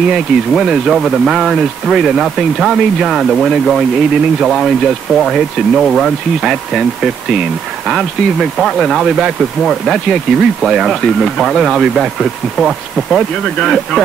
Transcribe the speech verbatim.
Yankees winners over the Mariners three to nothing. Tommy John, the winner, going eight innings, allowing just four hits and no runs. He's at ten fifteen. I'm Steve McPartland. I'll be back with more. That's Yankee Replay. I'm Steve McPartland. I'll be back with more sports. You're the guy.